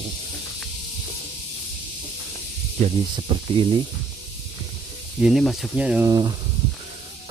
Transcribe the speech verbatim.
Jadi seperti ini. Ini masuknya eh,